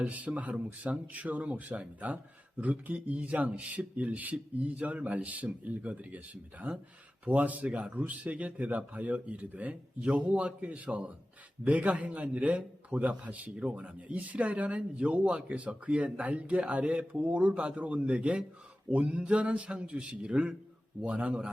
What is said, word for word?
말씀 하루 묵상 최원호 목사입니다. 룻기 이 장 십일, 십이 절 말씀 읽어드리겠습니다. 보아스가 룻에게 대답하여 이르되 여호와께서 내가 행한 일에 보답하시기를 원하며 이스라엘 하나님 여호와께서 그의 날개 아래 보호를 받으러 온 내게 온전한 상 주시기를 원하노라.